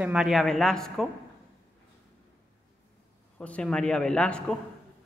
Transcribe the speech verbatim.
José María Velasco, José María Velasco.